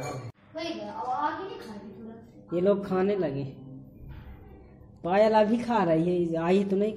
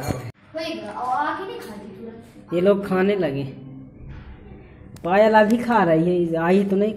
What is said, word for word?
ये लोग खाने लगे। पायल अभी खा रही है, आई तो नहीं।